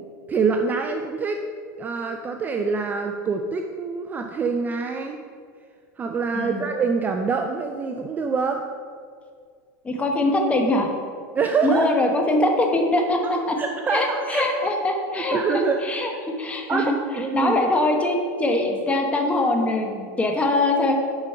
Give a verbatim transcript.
Thể loại nào em cũng thích, à, có thể là cổ tích hoạt hình này, hoặc là ừ. gia đình cảm động hay gì cũng được. Thì coi phim thất tình hả? Mưa rồi coi phim thất tình. Nói vậy thôi chứ chị tâm hồn trẻ thơ thôi.